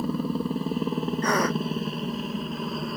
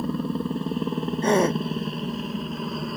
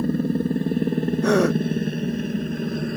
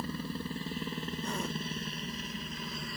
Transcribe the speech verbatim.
(no speech)